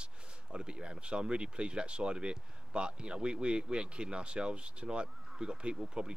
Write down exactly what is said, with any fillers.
I'd have beat you around. So I'm really pleased with that side of it. But you know, we we, we ain't kidding ourselves tonight. We've got people probably